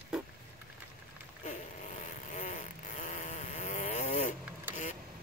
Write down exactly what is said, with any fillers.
(no speech)